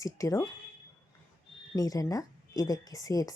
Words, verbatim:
ಹಚ್ಚಿಟ್ಟಿರೋ ನೀರನ್ನು ಇದಕ್ಕೆ ಸೇರಿಸಿ